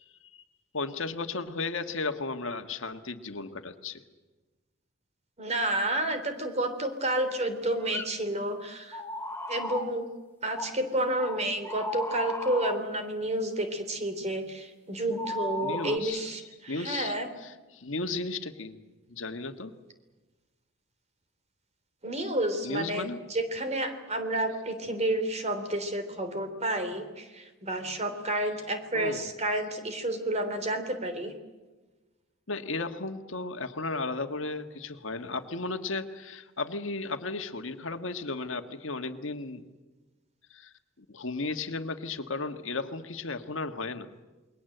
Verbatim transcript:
পঞ্চাশ বছর হয়ে গেছে এরকম আমরা শান্তির জীবন কাটাচ্ছি। না, এটা তো গতকাল চোদ্দ মে ছিল, এবং আজকে পনেরো মে। গতকালকেও এমন আমি নিউজ দেখেছি যে যুদ্ধ এই নিউজ? বিশ নিউজ? হ্যাঁ। নিউজ জিনিসটা কি? জানি না তো। নিউজ নিউজ মানে মানে? যেখানে আমরা পৃথিবীর সব দেশের খবর পাই, বা সব কারেন্ট অ্যাফেয়ার্স, ও, কারেন্ট ইস্যুস গুলো আমরা জানতে পারি। না এরকম তো এখন আর আলাদা করে কিছু হয় না। আপনি মনে হচ্ছে, আপনি কি, আপনার কি শরীর খারাপ হয়েছিল, মানে আপনি কি অনেকদিন ঘুমিয়েছিলেন বা কিছু? কারণ এরকম কিছু এখন আর হয় না।